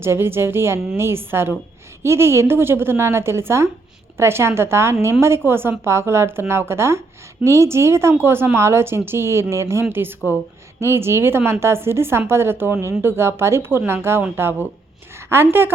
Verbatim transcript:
జవిరి జవిరి అన్నీ ఇస్తారు. ఇది ఎందుకు చెబుతున్నానో తెలుసా? ప్రశాంతత, నెమ్మది కోసం పాకులాడుతున్నావు కదా, నీ జీవితం కోసం ఆలోచించి ఈ నిర్ణయం తీసుకో. నీ జీవితం అంతా సిరి సంపదలతో నిండుగా పరిపూర్ణంగా ఉంటావు. అంతేకాదు